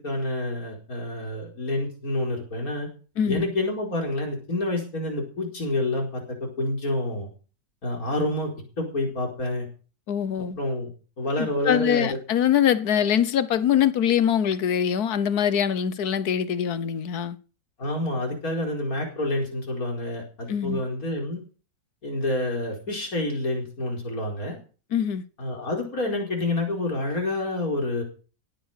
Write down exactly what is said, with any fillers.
அதுக்கான அ லென்ஸ்ன்னு ஒண்ணு இருக்கும். ஏன்னா, ம். எனக்கு என்னமோ பாருங்களேன், இந்த சின்ன வயசுலேருந்து இந்த பூச்சிங்கள்லாம் பார்த்தாக்கா கொஞ்சம் அ ஆர்வமா கிட்ட போய் பார்ப்பேன். ஓஹோ! அப்புறம் வளர இப்ப வளர அது அது வந்து அந்த த லென்ஸ்ல பார்க்கும்போது இன்னும் துல்லியமா உங்களுக்கு தெரியும். அந்த மாதிரியான லென்ஸ்கள்லாம் தேடி தேடி வாங்குனீங்களா? ஆமா. அதுக்காக வந்து இந்த மேக்ரோ லென்ஸ்ன்னு சொல்லுவாங்க. அது போக ம். வந்து இந்த ஃபிஷ் ஐ லென்ஸ்ன்னு ஒண்ணு சொல்லுவாங்க. ம்ஹ்ம். அ அது கூட என்னன்னு கேட்டீங்கன்னாக்கா, ஒரு அழகா ஒரு